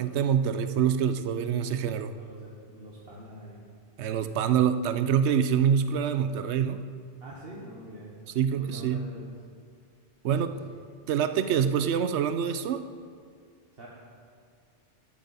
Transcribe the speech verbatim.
gente de Monterrey fue los que los fue a ver en ese género. los Panda ahí. En los Panda, lo- también creo que División Minúscula era de Monterrey, ¿no? Ah, sí, no, ni idea. Sí, creo que No sí. sabía. Bueno, ¿te late que después sigamos hablando de esto? O sea,